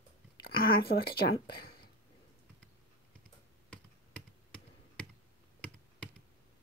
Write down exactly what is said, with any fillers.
Oh, I forgot to jump.